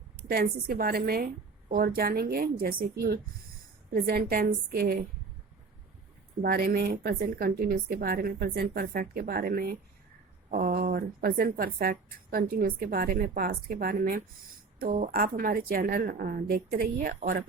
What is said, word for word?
Tenses के बारे में और जानेंगे, जैसे कि प्रेजेंट टेंस के बारे में, प्रेजेंट कंटिन्यूस के बारे में, प्रेजेंट परफेक्ट के बारे में, और प्रेजेंट परफेक्ट कंटिन्यूस के बारे में, पास्ट के बारे में। तो आप हमारे चैनल देखते रहिए और